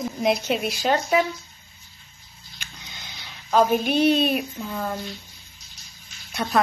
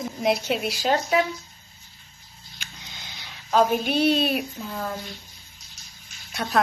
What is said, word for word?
Nerkevi Shërte, Aveli